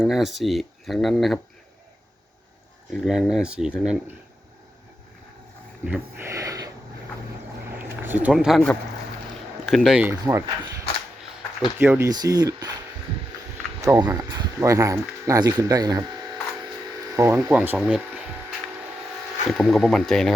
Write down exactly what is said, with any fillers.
หน้าสี่ทั้งนั้นนะครับรางหน้าสี่ทั้งนั้นนะครับสิทนทานครับขึ้นได้ฮอดตัวเกียวดีซี่เก้าหาร้อยหามหน้าที่ขึ้นได้นะครับเพราะว่ากว้างสองเมตรผมก็บ่มั่นใจนะครับ